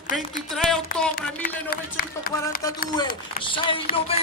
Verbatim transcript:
ventitré ottobre millenovecentoquarantadue, sei novembre